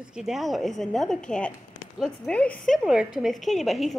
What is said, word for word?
Skedaddle is another cat. Looks very similar to Miss Kitty, but he's